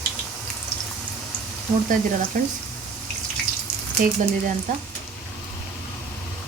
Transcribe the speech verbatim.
ನೋಡ್ತಾ ಇದ್ದೀರಲ್ಲ ಫ್ರೆಂಡ್ಸ್ ಹೇಗೆ ಬಂದಿದೆ ಅಂತ.